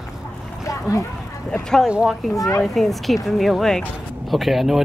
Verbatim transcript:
Probably walking is the only thing that's keeping me awake. Okay, I know